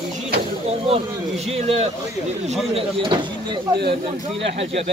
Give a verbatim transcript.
يجي الامور يجي يجي يجي الفلاحه الجبليه.